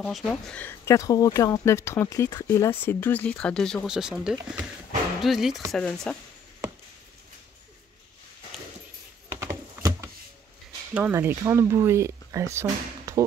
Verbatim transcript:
Rangement, quatre euros quarante-neuf, trente litres. Et là, c'est douze litres à deux euros soixante-deux. Donc douze litres, ça donne ça. Là, on a les grandes bouées. Elles sont trop